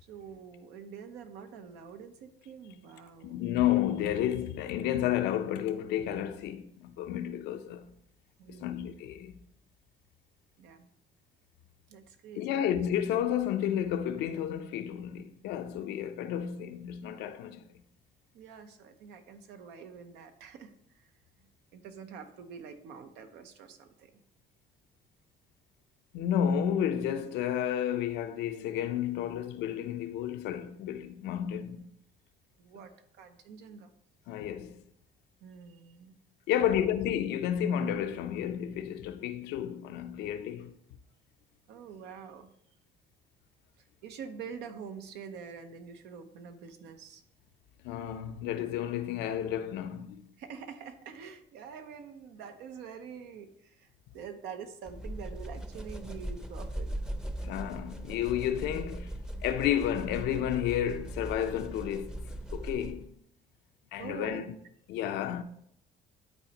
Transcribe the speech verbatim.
So Indians are not allowed in Sikkim. Wow. No, there is. Uh, Indians are allowed, but you have to take L R C permit because uh, it's not Hmm. really. Damn, that's Yeah, crazy. it's it's also something like a fifteen thousand feet only. Yeah, so we are kind of same. It's not that much high. Yeah, so I think I can survive in that. It doesn't have to be like Mount Everest or something. No, it's just uh, we have the second tallest building in the world. Sorry, building mountain. What? Kanchenjunga? Ah, yes. Hmm. Yeah, but you can see you can see Mount Everest from here if you just uh, peek through on a clear day. Oh, wow. You should build a homestay there and then you should open a business. Uh, that is the only thing I have left now. Yeah, I mean, that is very, that, that is something that will actually be in profit. Uh, you you think everyone everyone here survives on two risks, okay? And Oh, when, yeah,